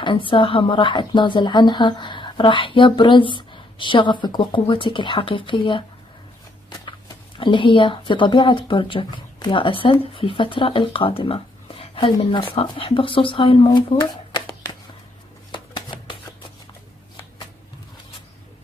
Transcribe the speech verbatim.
أنساها، ما راح أتنازل عنها، راح يبرز شغفك وقوتك الحقيقية اللي هي في طبيعة برجك يا أسد في الفترة القادمة. هل من نصائح بخصوص هاي الموضوع؟